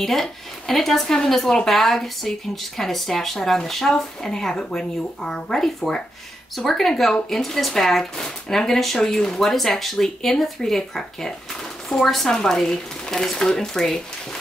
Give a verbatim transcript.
need it. And it does come in this little bag, so you can just kind of stash that on the shelf and have it when you are ready for it. So we're going to go into this bag, and I'm going to show you what is actually in the three-day prep kit for somebody that is gluten-free.